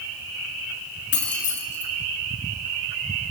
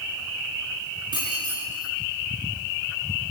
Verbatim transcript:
(no speech)